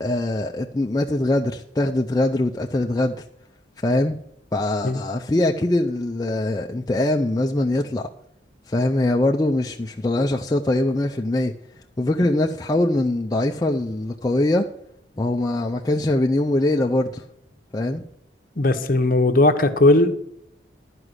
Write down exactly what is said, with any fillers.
آه، ات- ماتت غدر، اتاخدت غدر واتقتلت غدر، فاهم؟ ففي اكيد الانتقام لازم يطلع، فاهم؟ هي برضو مش مش مطلعة شخصية طيبة مية في المية. وفكرة انها تتحول من ضعيفة لقوية، ما هو ما, ما كانش ما بين يوم وليلة برضو، فاهم؟ بس الموضوع ككل